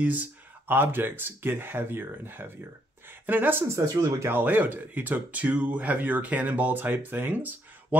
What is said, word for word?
these objects get heavier and heavier. And in essence, that's really what Galileo did. He took two heavier cannonball type things,